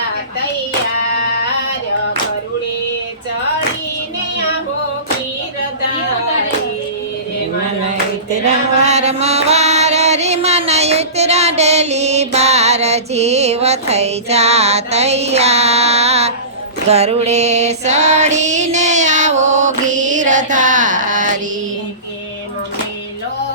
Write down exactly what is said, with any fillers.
તૈયાર ગરુડે ચડીને આવો ગીરધારી રે મન ઉતરા વારંવાર રે મન ઉતરા ડેલી બાર જીવ થઈ જા તૈયાર ગરુડે ચડીને આવો ગીરધારી.